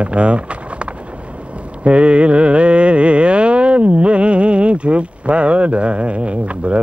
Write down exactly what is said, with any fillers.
now. Hey, lady, I've been to paradise, but I